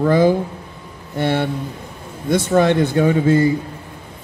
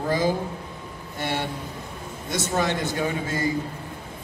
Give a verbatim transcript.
row, and this ride is going to be